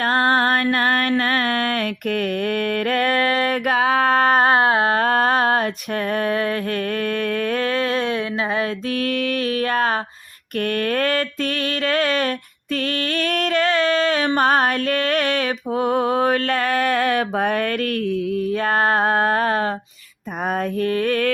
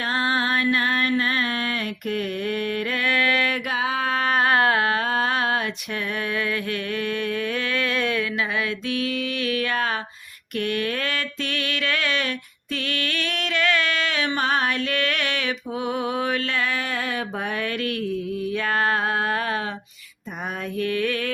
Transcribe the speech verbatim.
कानन केर गाछ हे नदिया के तीरे तीरे माले फूल बरिया ताहे